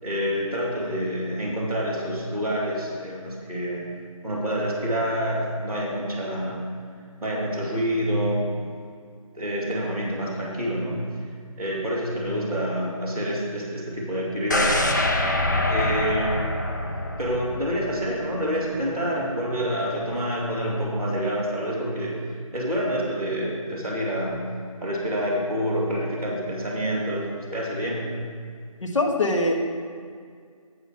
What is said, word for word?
Eh, trato de encontrar estos lugares en los que uno pueda respirar, no haya mucha, no haya mucho ruido, eh, esté en un ambiente más tranquilo, ¿no? Eh, por eso es que me gusta hacer este, este, este tipo de actividades. Eh, pero deberías hacer, ¿no? Deberías intentar volver a retomar, poner un poco más de gas, tal vez, porque es bueno esto de, de salir a, a respirar aire puro, clarificar tus pensamientos, te hace bien. ¿Y sos de,